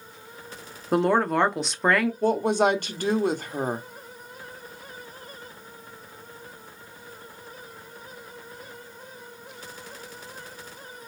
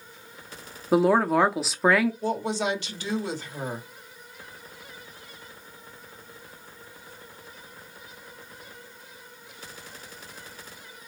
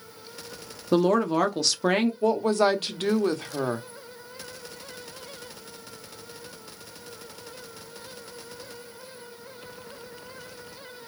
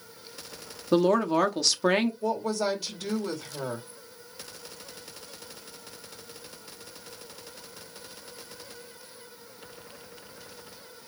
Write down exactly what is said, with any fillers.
The Lord of Arkle sprang... What was I to do with her?